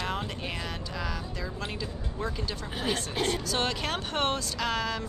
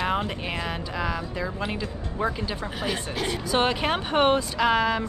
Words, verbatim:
and um, they're wanting to work in different places. So a camp host um,